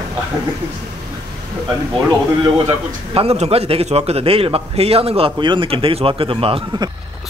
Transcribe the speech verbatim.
아니 뭘 얻으려고 자꾸. 방금 전까지 되게 좋았거든. 내일 막 회의하는 것 같고 이런 느낌 되게 좋았거든 막.